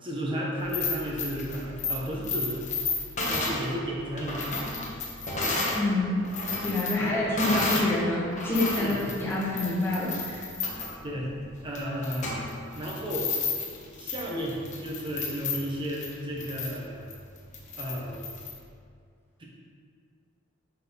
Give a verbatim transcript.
自助餐，它这个上面是呃不是自助，是点餐的。嗯，对啊，这还得听当地人呢，今天都给你安排明白了。对，呃，然后下面就是有一些这个呃。